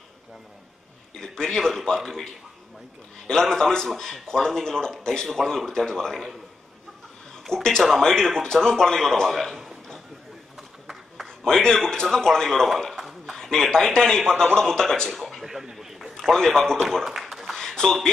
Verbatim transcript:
இது பெரியவர்கள் பார்க்க மீடியம். எல்லாருமே தமிழ் சினிமா. குழந்தைங்களோட தயவுசெய்து குழந்தைங்க கூட தேட்டருக்கு வராங்க. குட்டிச்சாதான் மைடியில் குட்டிச்சாதான் குழந்தைங்களோட வாங்க. மைடியில் குட்டிச்சாதான் குழந்தைங்களோட வாங்க. நீங்க டைட்டானிக் பார்த்தா கூட முத்த காட்சி இருக்கும், குழந்தைய பார்க்க கூட்டு போடுற. ஸோ